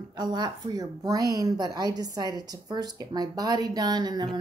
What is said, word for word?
a lot for your brain, but I decided to first get my body done, and then when